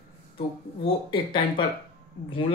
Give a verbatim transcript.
तो वो एक टाइम पर भूलना